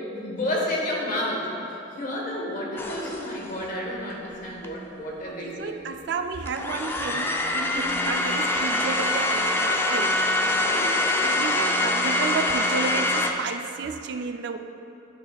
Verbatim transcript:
burst in your mouth. Here the water was, my God, I don't understand what water they So in drink. Assam, we have one thing in puja, that is punjali puja. Okay, so it is uh, given the puja, it's the spiciest chili in the